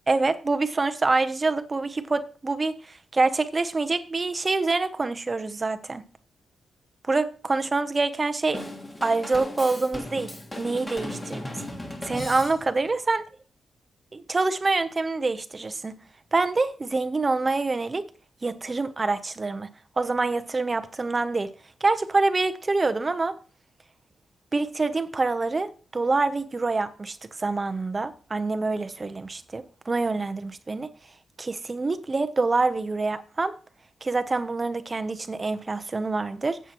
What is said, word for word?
Evet, bu bir sonuçta ayrıcalık, bu bir hipo, bu bir gerçekleşmeyecek bir şey üzerine konuşuyoruz zaten. Burada konuşmamız gereken şey ayrıcalıklı olduğumuz değil, neyi değiştiririz. Senin anladığım kadarıyla sen çalışma yöntemini değiştirirsin. Ben de zengin olmaya yönelik yatırım araçlarımı. O zaman yatırım yaptığımdan değil. Gerçi para biriktiriyordum ama biriktirdiğim paraları dolar ve euro yapmıştık zamanında. Annem öyle söylemişti. Buna yönlendirmişti beni. Kesinlikle dolar ve euro yapmam. Ki zaten bunların da kendi içinde enflasyonu vardır.